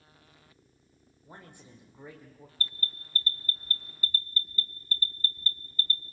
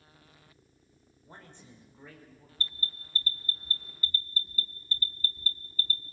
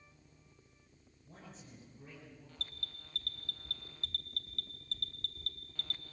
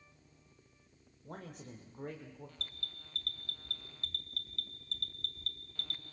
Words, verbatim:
One incident of great importance.